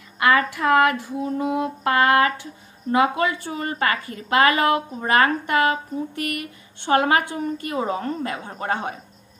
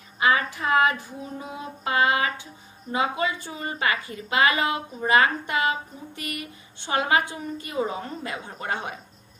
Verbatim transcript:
আঠা, ধুনো, পাট, নকল চুল, পাখির পালক, রাংতা, পুঁতি, সলমা চুমকি ও রং ব্যবহার করা হয়।